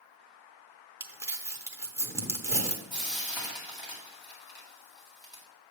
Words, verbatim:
(no speech)